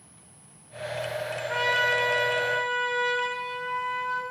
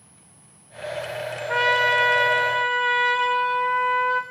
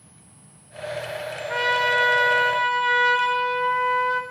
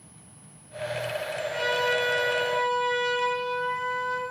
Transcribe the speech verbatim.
(no speech)